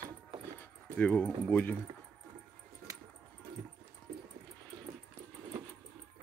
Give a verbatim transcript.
его будем